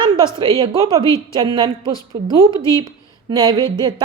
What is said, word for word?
वस्त्र यज्ञोपवीत चंदन पुष्प धूप दीप नैवेद्य